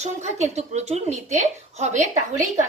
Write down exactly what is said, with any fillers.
সংখ্যা কিন্তু প্রচুর নিতে হবে, তাহলেই